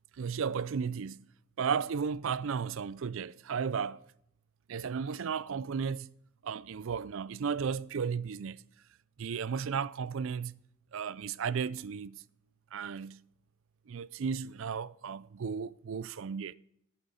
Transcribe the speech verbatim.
you know, share opportunities, perhaps even partner on some projects. However, there's an emotional component um, involved now. It's not just purely business. The emotional component um, is added to it, and you know things will now um, go go from there.